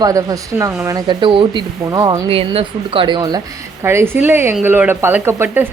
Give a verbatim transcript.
அதை ஃபஸ்ட்டு நாங்கள் மெனக்கட்டு ஓட்டிகிட்டு போனோம். அங்கே எந்த ஃபுட் கடையும் இல்லை. கடைசியில் எங்களோட பழக்கப்பட்ட